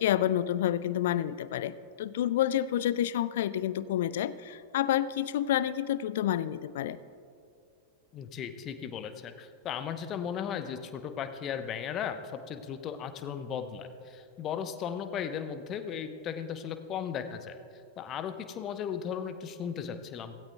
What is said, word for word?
কে আবার নতুনভাবে কিন্তু মানিয়ে নিতে পারে। তো দুর্বল যে প্রজাতির সংখ্যা এটা কিন্তু কমে যায়। আবার কিছু প্রাণী কিন্তু দ্রুত মানিয়ে নিতে পারে। জি, ঠিকই বলেছেন। তো আমার যেটা মনে হয় যে ছোট পাখি আর ব্যাঙেরা সবচেয়ে দ্রুত আচরণ বদলায়। বড় স্তন্যপায়ীদের মধ্যে এইটা কিন্তু আসলে কম দেখা যায়। তো আরো কিছু মজার উদাহরণ একটু শুনতে চাচ্ছিলাম।